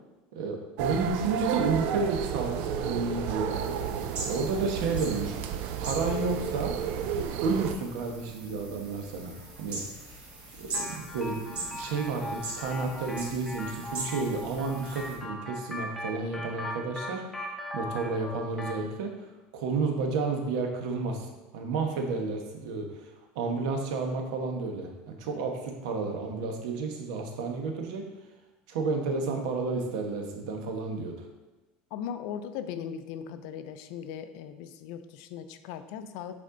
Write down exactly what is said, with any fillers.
oyun üçüncü de ülke yükseltisi oyuncu. Orada da şey demiş, paran yoksa ölürsün kardeşim diyor adamlar sana. Hani böyle şey var, bir tane hatta video izlemiştik, bir şey oluyor, aman dikkat edin, teslimat falan yapan arkadaşlar, motorla yapanlar özellikle, kolunuz bacağınız bir yer kırılmaz, hani mahvederler sizi diyor. Ambulans çağırmak falan da öyle. Yani çok absürt paralar, ambulans gelecek sizi hastaneye götürecek, çok enteresan paralar isterler sizden falan diyordu. Ama orada da benim bildiğim kadarıyla şimdi e, biz yurt dışına çıkarken sağlık